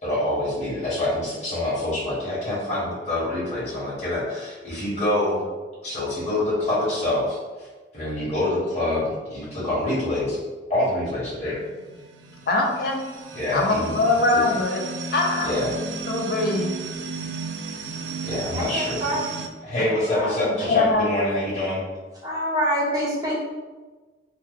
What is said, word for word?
It'll always be there. That's why I be some of my folks were like, yeah, I can't find the, the replays. And I'm like, yeah, if you go, so if you go to the club itself, and then you go to the club, you click on replays, all the replays are there. Okay. Yeah. I'm gonna go around with it. Yeah. So breathe. Yeah, I'm not sure. Hey, what's up? What's up? Good morning. How you doing? All right, peace, peace.